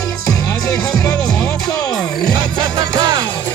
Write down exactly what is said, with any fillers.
아직 한 번은 없어. 야차차차.